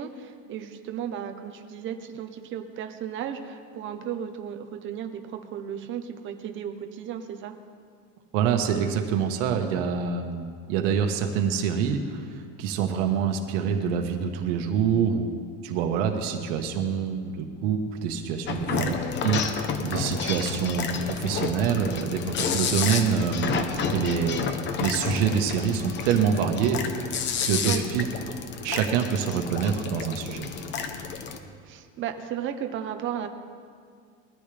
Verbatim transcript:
et justement, bah, comme tu disais, t'identifier au personnage pour un peu retour retenir des propres leçons qui pourraient t'aider au quotidien, c'est ça? Voilà, c'est exactement ça. Il y a, mmh, il y a d'ailleurs certaines séries qui sont vraiment inspirées de la vie de tous les jours où tu vois, voilà, des situations de couple, des situations de famille, des situations professionnelles. Les le domaine, heu, et les les sujets des séries sont tellement variés que Oui. d'office, chacun peut se reconnaître dans un sujet. Bah, c'est vrai que par rapport à